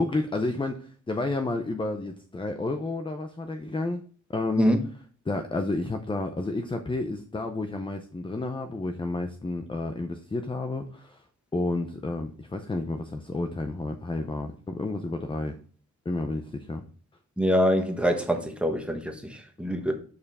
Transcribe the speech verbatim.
Also ich meine, der war ja mal über jetzt drei Euro oder was war der gegangen? Ähm, mhm. da, also ich habe da, also X R P ist da, wo ich am meisten drin habe, wo ich am meisten äh, investiert habe. Und ähm, ich weiß gar nicht mehr, was das All-Time-High war. Ich glaube irgendwas über drei. Bin mir aber nicht sicher. Ja, irgendwie drei Komma zwanzig, glaube ich, wenn ich jetzt nicht lüge.